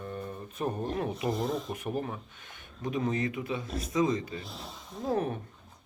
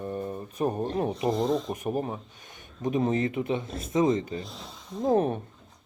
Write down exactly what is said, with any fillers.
цього, ну, того року солома. Будемо її тут стелити. Ну,